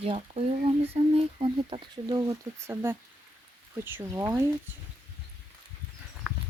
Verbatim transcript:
Дякую вам за них. Вони так чудово тут себе почувають.